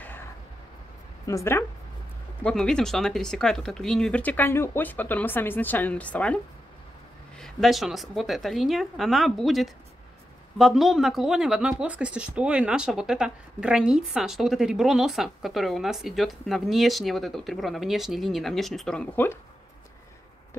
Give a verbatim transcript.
ноздря. Вот мы видим, что она пересекает вот эту линию вертикальную ось, которую мы сами изначально нарисовали. Дальше у нас вот эта линия, она будет в одном наклоне, в одной плоскости, что и наша вот эта граница, что вот это ребро носа, которое у нас идет на внешнее, вот это вот ребро на внешней линии, на внешнюю сторону выходит.